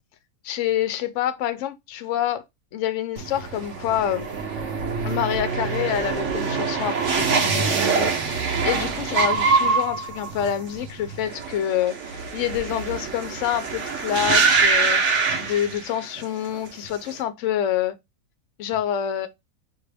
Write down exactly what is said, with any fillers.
Je sais je sais pas, par exemple, tu vois, il y avait une histoire comme quoi, heu, Mariah Carey, elle avait fait une chanson à propos de son suicide et du coup, ça rajoute toujours un truc un peu à la musique, le fait que, heu, il y ait des ambiances comme ça, un peu de clash, heu, de de tension, qu'ils soient tous un peu, heu, genre, heu